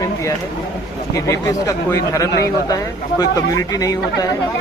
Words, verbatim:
दिया है कि रेपिस्ट का कोई धर्म नहीं होता है, कोई कम्युनिटी नहीं होता है।